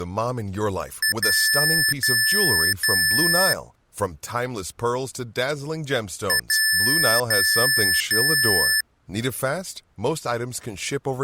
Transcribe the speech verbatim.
the mom in your life with a stunning piece of jewelry from Blue Nile. From timeless pearls to dazzling gemstones, Blue Nile has something she'll adore. Need it fast? Most items can ship over